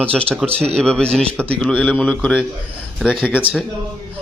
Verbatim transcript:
চেষ্টা করছি। এভাবে জিনিসপাতিগুলো এলোমেলো করে রেখে গেছে।